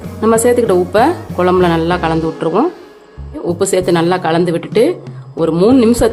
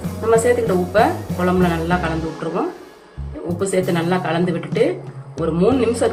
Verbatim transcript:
நம்ம சேர்த்துக்கிட்ட உப்பை குழம்புல நல்லா கலந்து விட்டுருவோம். உப்பு சேர்த்து நல்லா கலந்து விட்டுட்டு ஒரு மூணு நிமிஷம்